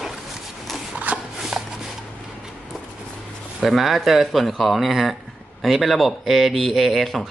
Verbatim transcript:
เปิดมาเจอส่วนของเนี่ยฮะอันนี้เป็นระบบ เอ ดี เอ เอส ของ